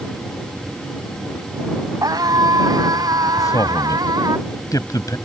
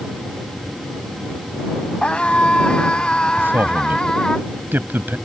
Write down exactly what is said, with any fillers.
Oh, skip the pen.